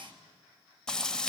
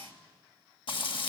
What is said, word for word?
(no speech)